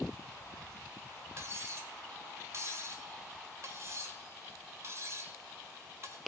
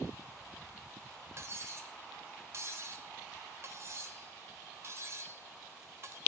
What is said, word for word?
(no speech)